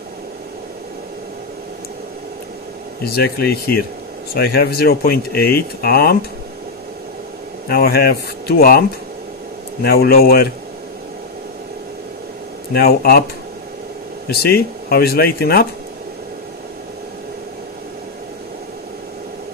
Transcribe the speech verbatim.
exactly here. So I have zero point eight amp, now I have two amp, now lower, now up. You see how it's lighting up?